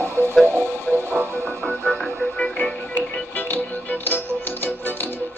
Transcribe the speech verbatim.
(no speech)